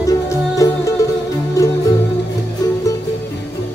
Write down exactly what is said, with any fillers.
(no speech)